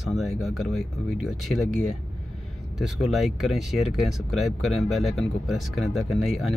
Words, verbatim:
पसंद आएगा। अगर वीडियो अच्छी लगी है तो इसको लाइक करें, शेयर करें, सब्सक्राइब करें, बेल आइकन को प्रेस करें ताकि नई आने